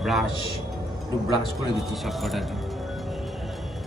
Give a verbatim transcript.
Brush একটু brush করে দিচ্ছি সব কটাকে।